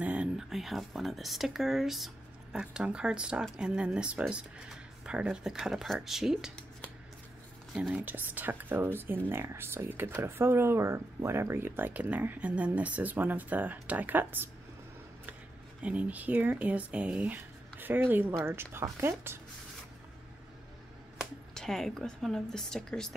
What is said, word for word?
Then I have one of the stickers backed on cardstock, and then this was part of the cut apart sheet. And I just tuck those in there. So you could put a photo or whatever you'd like in there. And then this is one of the die cuts. And in here is a fairly large pocket. Tag with one of the stickers there.